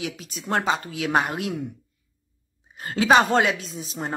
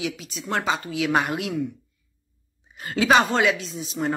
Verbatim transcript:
et petit moi pas touyer marim. Li pas voler business moi